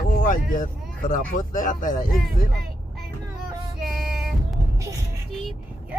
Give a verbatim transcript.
Oh, aja teraput deh, teh, isi.